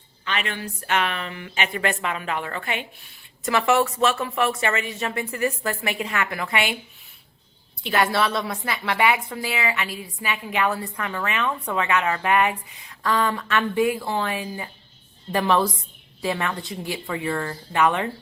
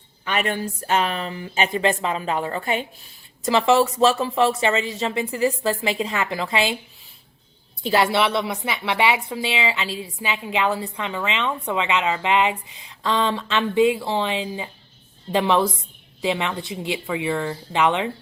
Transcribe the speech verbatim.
items um, at your best bottom dollar, okay? To my folks, welcome, folks. Y'all ready to jump into this? Let's make it happen, okay? You guys know I love my snack, my bags from there. I needed a snacking gallon this time around, so I got our bags. Um, I'm big on the most, the amount that you can get for your dollar.